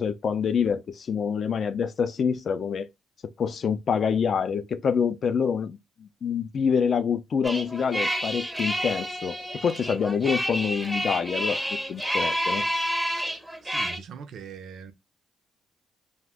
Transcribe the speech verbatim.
del Pond River che si muovono le mani a destra e a sinistra come se fosse un pagagliare, perché proprio per loro vivere la cultura musicale è parecchio intenso, e forse ci abbiamo pure un po' noi in Italia, però è tutto differente, no? Sì, diciamo che